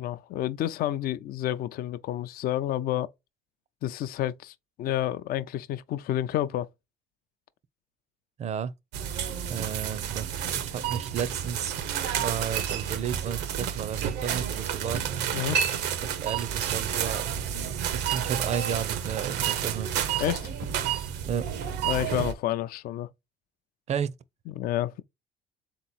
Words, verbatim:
Ja, äh, das haben die sehr gut hinbekommen, muss ich sagen, aber das ist halt ja eigentlich nicht gut für den Körper. Ja, ähm, ich habe mich letztens mal so überlegt, wann ich das letzte Mal bei McDonald's oder so war. Ja. Das ehrlich ist, glaube ich, ja, ich bin schon ein Jahr nicht mehr in McDonald's. Echt? Ja. Ja, ich war noch vor einer Stunde. Echt? Ja.